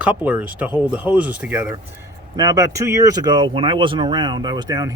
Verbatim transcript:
couplers to hold the hoses together. Now, about two years ago, when I wasn't around, I was down